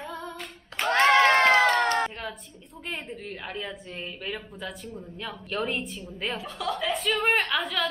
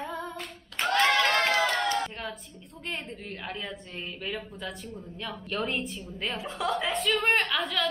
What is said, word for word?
제가 소개해드릴 아리아즈의 매력부자 친구는요, 열이 친구인데요. 춤을 아주 아주